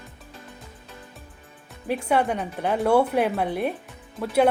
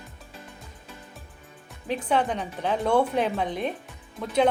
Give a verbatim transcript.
mix ಆದ ನಂತರ low ಫ್ಲೇಮಲ್ಲಿ ಮುಚ್ಚಳ